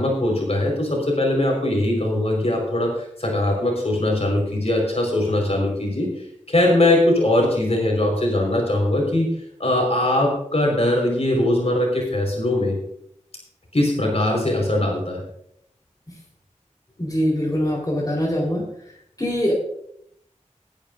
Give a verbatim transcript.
नकारात्मक हो चुका है, तो सबसे पहले मैं आपको यही कहूँगा कि आप थोड़ा सकारात्मक सोचना चालू कीजिए, अच्छा सोचना चालू कीजिए। ख़ैर मैं कुछ और चीज़ें हैं जो आपसे जानना चाहूँगा कि अ, आपका डर ये रोज़मर्रा के फैसलों में किस प्रकार से असर डालता है? जी, बिल्कुल मैं आपको बताना चाहूँगा कि